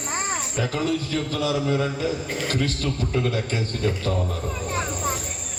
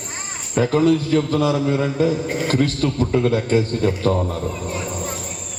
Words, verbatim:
ఎక్కడి నుంచి చెప్తున్నారు మీరంటే క్రీస్తు పుట్టుక లెక్కేసి చెప్తా ఉన్నారు.